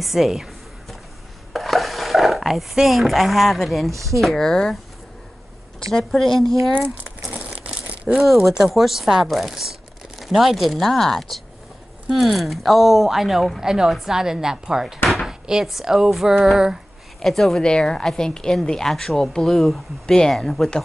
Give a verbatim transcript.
see. I think I have it in here. Did I put it in here? Ooh, with the horse fabrics. No, I did not. Hmm. Oh, I know. I know. It's not in that part. It's over. It's over there, I think, in the actual blue bin with the